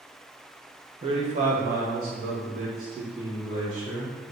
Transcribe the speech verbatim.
thirty-five miles above the Big Sticky Glacier.